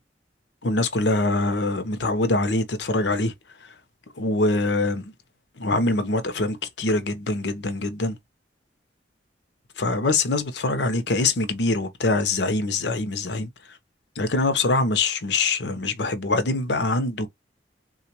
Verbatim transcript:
والناس كلها متعودة عليه تتفرج عليه، و... وعامل مجموعة أفلام كتيرة جدا جدا جدا. فبس الناس بتتفرج عليه كاسم كبير وبتاع، الزعيم الزعيم الزعيم. لكن أنا بصراحة مش مش مش بحبه. وبعدين بقى عنده